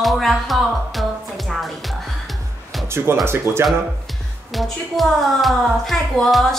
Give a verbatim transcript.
然后都在家里了。好，去过哪些国家呢？我去过泰国、